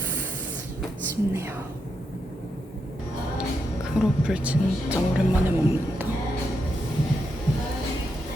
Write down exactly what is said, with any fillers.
싶네요. 크로플 진짜 오랜만에 먹는다.